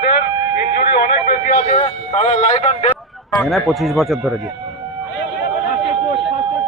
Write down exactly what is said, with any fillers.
পঁচিশ বছর ধরে